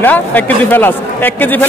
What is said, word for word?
না এক কেজি ফেলাস এক কেজি